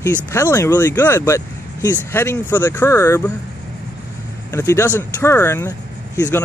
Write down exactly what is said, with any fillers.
He's pedaling really good, but he's heading for the curb, and if he doesn't turn, he's going to